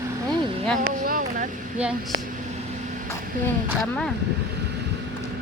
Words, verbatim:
ያንቺ የኔ ጫማ